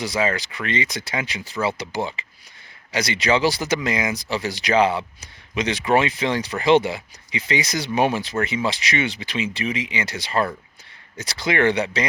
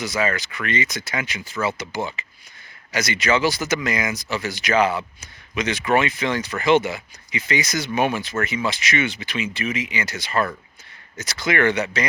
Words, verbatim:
desires creates a tension throughout the book. As he juggles the demands of his job with his growing feelings for Hilda, he faces moments where he must choose between duty and his heart. It's clear that